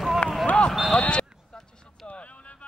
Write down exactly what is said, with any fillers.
Chodźcie.